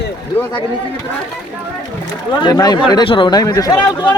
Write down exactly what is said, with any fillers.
নাই, এটাই সরাবো নাই, এটাই সরাবো।